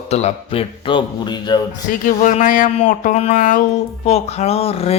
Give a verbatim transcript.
ତଲା ପେଟ ପୁରି ଯାଉଛି କି ବନାୟା ମଟନ ଆଉ ପଖାଳ ରେ